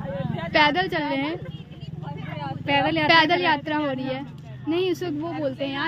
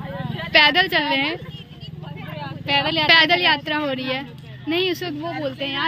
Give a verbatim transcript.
पैदल चल रहे हैं, पैदल पैदल यात्रा हो रही है। नहीं उस वक्त वो बोलते हैं यार